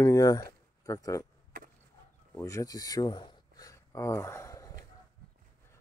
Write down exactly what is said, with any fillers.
меня как-то уезжать и все. А,